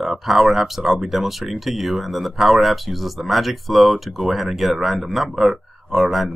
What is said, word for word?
uh, Power Apps that I'll be demonstrating to you, and then the Power Apps uses the Magic Flow to go ahead and get a random number or a random